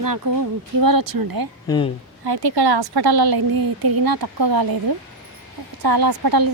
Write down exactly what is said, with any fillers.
నాకు ఫీవర్ వచ్చి ఉండే అయితే ఇక్కడ హాస్పిటల్లో ఎన్ని తిరిగినా తక్కువ కాలేదు. చాలా హాస్పిటల్